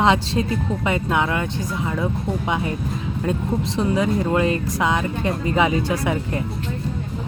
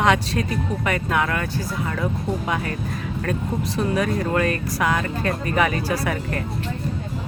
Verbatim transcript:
भातशेती खूप आहेत, नारळाची झाडं खूप आहेत आणि खूप सुंदर हिरवळ एकसारखी अगदी गालीच्या सारखे आहे.